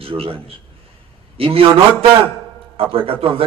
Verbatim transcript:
ζυζάνης. Η μειονότητα από εκατόν δέκα